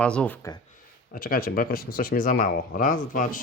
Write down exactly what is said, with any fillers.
bazówkę. A czekajcie, bo jakoś coś mi za mało. Raz, dwa, trzy.